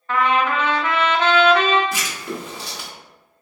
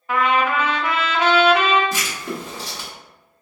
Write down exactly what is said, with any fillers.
(no speech)